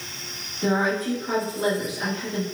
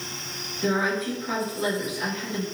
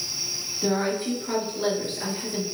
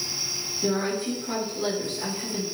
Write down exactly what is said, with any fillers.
There are two private letters. I haven't